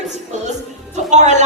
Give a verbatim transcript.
Principles to oral